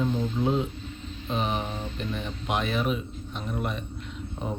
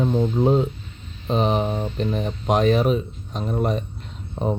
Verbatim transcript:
മുള്ള് പിന്നെ പയർ അങ്ങനെയുള്ള